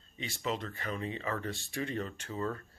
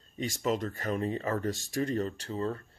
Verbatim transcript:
East Boulder County Artist Studio Tour